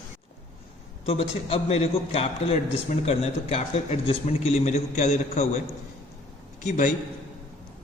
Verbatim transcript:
तो बच्चे अब मेरे को कैपिटल एडजस्टमेंट करना है, तो कैपिटल एडजस्टमेंट के लिए मेरे को क्या दे रखा हुआ है कि भाई